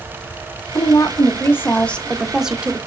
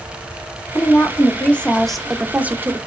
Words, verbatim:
Coming out from the grease house, the professor took